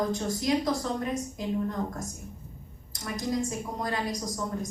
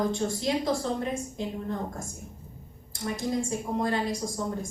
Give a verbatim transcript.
ochocientos hombres en una ocasión. Imagínense cómo eran esos hombres.